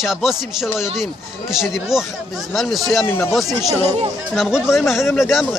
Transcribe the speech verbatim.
שהבוסים שלו יודעים, כשדיברו בזמן מסוים עם הבוסים שלו, הם אמרו דברים אחרים לגמרי.